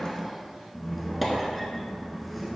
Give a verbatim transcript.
(no speech)